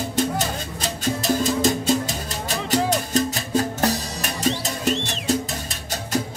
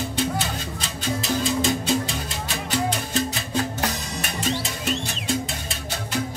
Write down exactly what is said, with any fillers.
(no speech)